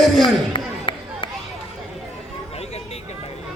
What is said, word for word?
ഏരിയയാണ്